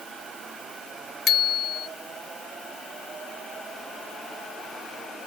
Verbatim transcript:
(no speech)